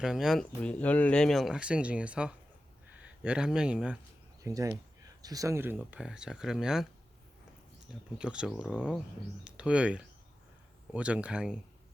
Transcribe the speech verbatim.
그러면 우리 열네 명 학생 중에서 열한 명이면 굉장히 출석률이 높아요. 자, 그러면 본격적으로 토요일 오전 강의